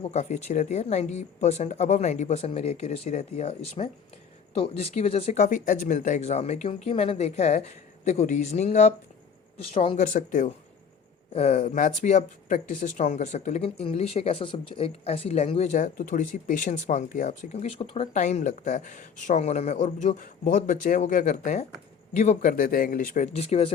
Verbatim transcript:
वो काफ़ी अच्छी रहती है, ninety percent above ninety percent मेरी एक्यूरेसी रहती है इसमें, तो जिसकी वजह से काफ़ी एज मिलता है एग्ज़ाम में। क्योंकि मैंने देखा है, देखो रीजनिंग आप स्ट्रॉन्ग कर सकते हो, मैथ्स uh, भी आप प्रैक्टिस से स्ट्रॉन्ग कर सकते हो, लेकिन इंग्लिश एक ऐसा सब्जेक्ट एक ऐसी लैंग्वेज है तो थोड़ी सी पेशेंस मांगती है आपसे, क्योंकि इसको थोड़ा टाइम लगता है स्ट्रॉन्ग होने में। और जो बहुत बच्चे हैं वो क्या करते हैं, गिव अप कर देते हैं इंग्लिश पे, जिसकी वजह से